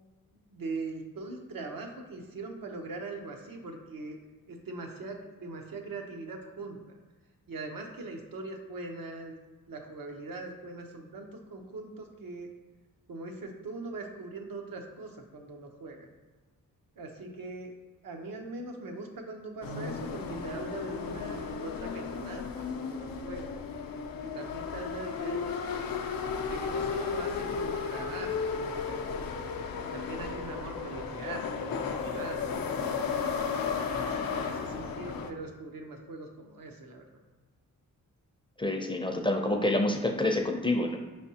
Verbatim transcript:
de todo el trabajo que hicieron para lograr algo así, porque es demasiada, demasiada creatividad junta. Y además que la historia es buena, la jugabilidad es buena, son tantos conjuntos que, como dices tú, uno va descubriendo otras cosas cuando uno juega. Así que a mí al menos me gusta cuando pasa eso, porque te habla de una u otra calidad del juego. Y también te habla de que, de que no solo lo hacen por un trabajo, también hay un amor por lo que hacen, por lo que hacen. Entonces, quiero descubrir más juegos como ese, la verdad. Sí, sí, no, total, como que la música crece contigo, ¿no?